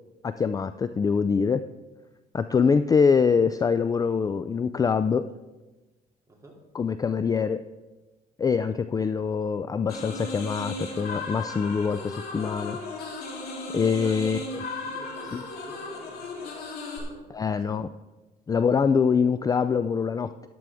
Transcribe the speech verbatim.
a chiamata, ti devo dire. Attualmente, sai, lavoro in un club come cameriere e anche quello abbastanza chiamata, cioè ma- massimo due volte a settimana. E sì, eh no, lavorando in un club lavoro la notte.